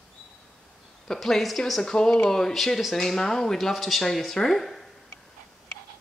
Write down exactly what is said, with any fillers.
But please give us a call or shoot us an email. We'd love to show you through.